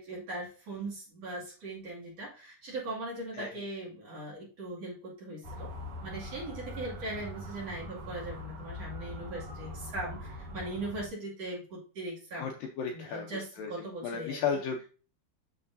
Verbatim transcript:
যে তার ফোনস বা স্ক্রিন টাইম যেটা, সেটা কমানোর জন্য হ্যাঁ। তাকে আ একটু হেল্প করতে হয়েছিল। মানে সে নিজে থেকে হেল্প চায় নাই বলছে যে, "না এভাবে করা যাবে না। তোমার সামনে ইউনিভার্সিটি এক্সাম।" মানে ইউনিভার্সিটিতে ভর্তির এক্সাম। ভর্তি আ পরীক্ষা জাস্ট বুঝতে পেরেছি। গত মানে বছরই বিশাল আরকি। যুদ্ধ।